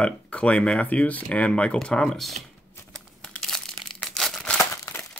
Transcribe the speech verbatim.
Clay Matthews and Michael Thomas.